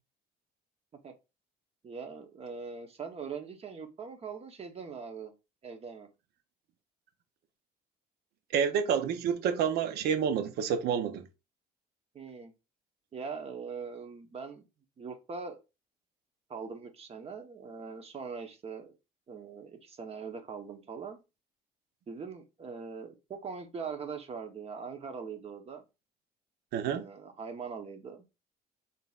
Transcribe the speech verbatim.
Ya e, sen öğrenciyken yurtta mı kaldın şeyde mi abi? Evde mi? Evde kaldım. Hiç yurtta kalma şeyim olmadı, fırsatım olmadı. Hmm. Ya e, ben yurtta kaldım üç sene. E, sonra işte e, iki sene evde kaldım falan. Bizim e, çok komik bir arkadaş vardı ya. Ankaralıydı o da. Hı E, hı. Haymanalıydı.